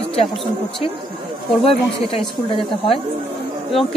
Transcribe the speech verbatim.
দৃষ্টি আকর্ষণ করছি করবো এবং সেটা স্কুলটা যাতে হয় এবং